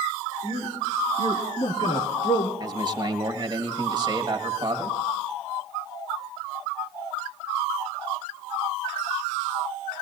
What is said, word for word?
You, you're not gonna throw... Has Miss Langmore had anything to say about her father?